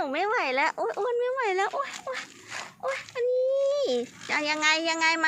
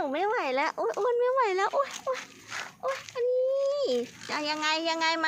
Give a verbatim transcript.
หนูไม่ไหวแล้วโอ๊ยอ้วนไม่ไหวแล้วโอ๊ยโอ๊ยโอ๊ยอันนี้จะยังไงยังไงมา